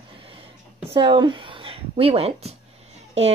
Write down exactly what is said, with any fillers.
So we went.